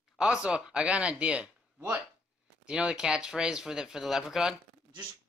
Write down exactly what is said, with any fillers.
Also, I got an idea. What? Do you know the catchphrase for the for the leprechaun? Just